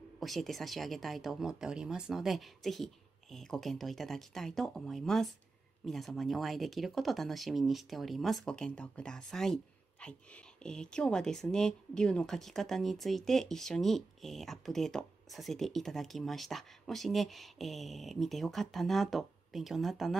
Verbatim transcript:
教えて差し上げたいと思っておりますので、ぜひ、えー、ご検討いただきたいと思います。皆様にお会いできることを楽しみにしております。ご検討ください。はい、えー、今日はですね、龍の書き方について一緒に、えー、アップデートさせていただきました。もしね、えー、見てよかったなと、勉強になったな